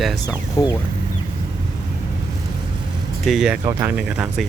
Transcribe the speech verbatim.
แต่สองคู่สี่แยกเข้าทางหนึ่งกับทางสี่